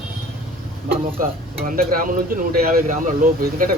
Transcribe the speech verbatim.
మనం ఒక వంద గ్రాముల నుంచి నూట యాభై గ్రాముల లోపు, ఎందుకంటే